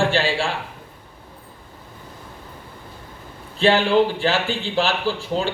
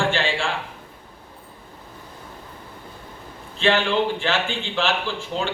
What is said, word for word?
जाएगा। क्या लोग जाति की बात को छोड़